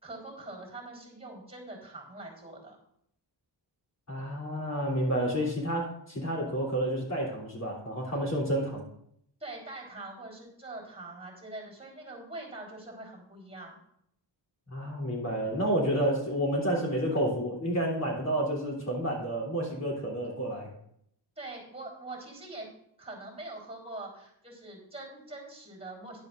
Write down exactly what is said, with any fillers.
可口可乐他们是用真的糖来做的。啊，明白了。所以其他其他的可口可乐就是代糖是吧？然后他们是用真糖。对，代糖或者是蔗糖啊之类的，所以那个味道就是会很不一样。啊，明白了。那我觉得我们暂时没这口福，应该买不到就是纯版的墨西哥可乐过来。对，我，我其实也可能没有喝过，就是真真实的墨西